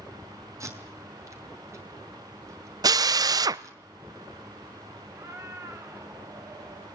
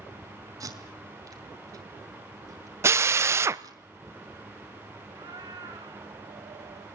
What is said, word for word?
(no speech)